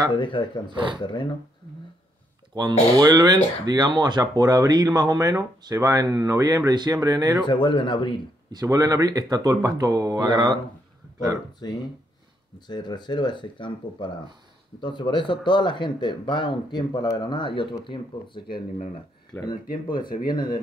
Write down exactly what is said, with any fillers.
Se deja descansar el terreno. Cuando vuelven, digamos, allá por abril más o menos, se va en noviembre, diciembre, enero. Y se vuelve en abril. Y se vuelve en abril, está todo el pasto claro, agradable. Claro. Sí, se reserva ese campo para... Entonces, por eso toda la gente va un tiempo a la veronada y otro tiempo se queda en invernada. Claro. En el tiempo que se viene de